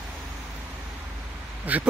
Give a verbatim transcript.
J'ai pas